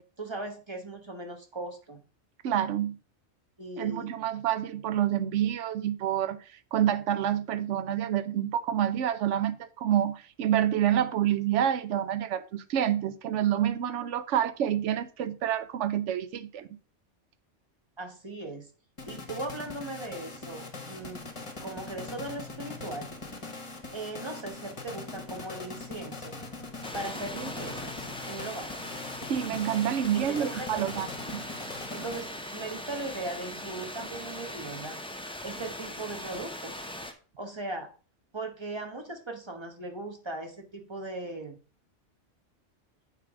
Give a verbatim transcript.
tú sabes que es mucho menos costo. Claro. Es Y mucho más fácil por los envíos y por contactar las personas y hacerse un poco masiva. Solamente es como invertir en la publicidad y te van a llegar tus clientes, que no es lo mismo en un local que ahí tienes que esperar como a que te visiten. así es. Y tú hablándome de eso, mm, como que de eso de lo espiritual, eh, no sé si a ti te gusta como el incienso para hacer limpieza en el hogar. Sí, me encanta el incienso y el Entonces, palo santo. entonces me gusta la idea de incluir también en mi tienda ese tipo de productos. O sea, porque a muchas personas le gusta ese tipo de,